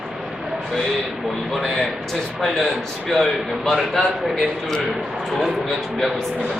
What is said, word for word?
저희 뭐 이번에 이천십팔 년 십이월 연말을 따뜻하게 해줄 좋은 공연 준비하고 있습니다.